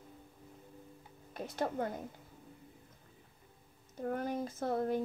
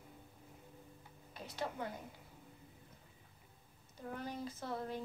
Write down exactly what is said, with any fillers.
Okay, stop running. The running sort of